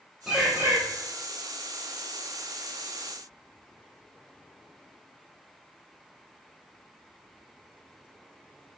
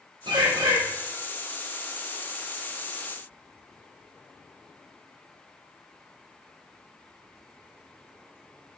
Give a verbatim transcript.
(no speech)